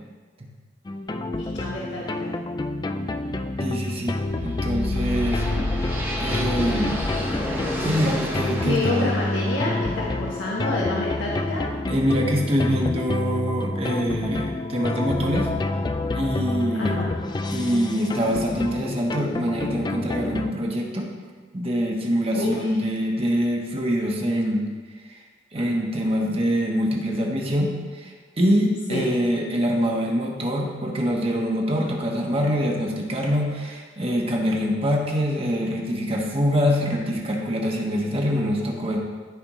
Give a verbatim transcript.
Sí, sí, sí. Entonces, eh, sí, me gustaría que ¿Qué otra materia estás cursando además de estática? Eh, mira que estoy viendo eh, temas de motores y, Ajá. y está bastante interesante. Mañana tengo que entregar un proyecto de simulación de, Uy, de fluidos en, en temas de múltiples de admisión y sí. eh, el armado del motor, porque nos dieron un motor, toca desarmarlo, diagnosticarlo, eh, cambiarle empaques, eh, rectificar fugas, rectificar culatas si es necesario, no nos tocó